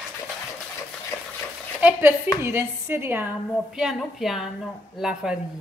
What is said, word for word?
E per finire inseriamo piano piano la farina.